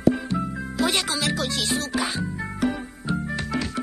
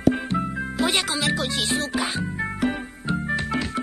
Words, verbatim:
Voy a comer con Shizuka.